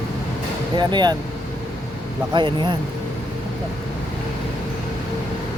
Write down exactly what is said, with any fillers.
Eh ano yan? Lakay, ano yan?